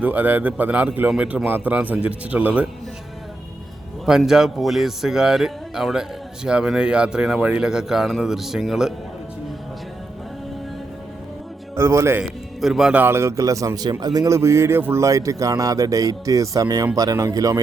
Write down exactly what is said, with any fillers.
അതായത് പതിനാറ് കിലോമീറ്റർ മാത്രമാണ് സഞ്ചരിച്ചിട്ടുള്ളത്. പഞ്ചാബ് പോലീസുകാർ അവിടെ ഷിഹാബിനെ യാത്ര ചെയ്യുന്ന വഴിയിലൊക്കെ കാണുന്ന ദൃശ്യങ്ങൾ, അതുപോലെ ഒരുപാട് ആളുകൾക്കുള്ള സംശയം, അത് നിങ്ങൾ വീഡിയോ ഫുള്ളായിട്ട് കാണാതെ ഡേറ്റ് സമയം പറയണം, കിലോമീറ്റർ